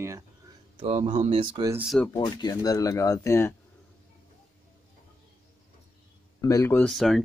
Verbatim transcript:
है। तो अब हम इसको इस पॉट के अंदर लगाते हैं, बिल्कुल सन